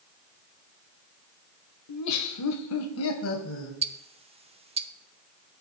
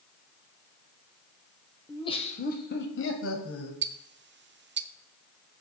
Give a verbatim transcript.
(no speech)